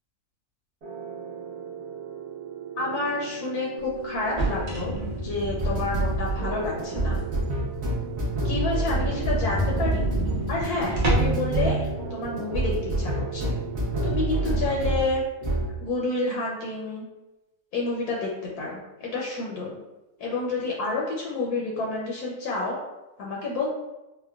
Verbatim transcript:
আমার শুনে খুব খারাপ লাগলো যে তোমার মনটা ভালো লাগছে না। কি হয়েছে আমি কি সেটা জানতে পারি? আর হ্যাঁ, তুমি বললে তোমার মুভি দেখতে ইচ্ছা করছে। তুমি কিন্তু চাইলে গুড উইল হান্টিং এই মুভিটা দেখতে পারো। এটা সুন্দর। এবং যদি আরো কিছু মুভির রিকমেন্ডেশন চাও আমাকে বল।